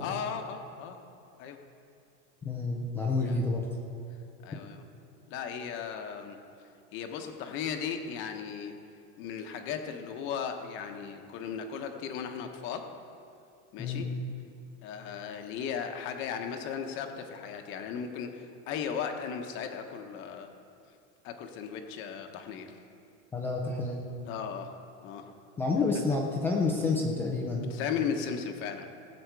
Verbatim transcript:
اه اه ايوه. مم، معلومة جديدة برضه. ايوه ايوه. لا هي هي بص الطحينيه دي يعني من الحاجات اللي هو يعني كنا بناكلها كتير وانا احنا اطفال. ماشي. مم. آه، اللي هي حاجه يعني مثلا ثابته في حياتي، يعني انا ممكن اي وقت انا مستعد اكل آه، اكل سندوتش آه، طحنيه. حلاوة طحينية. اه اه. معمولة بس مع بتتعمل من السمسم تقريبا. بتتعمل من السمسم فعلا.